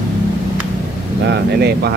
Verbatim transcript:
Nah ini Pak